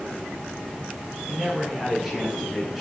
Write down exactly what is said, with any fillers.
Never had a chance to make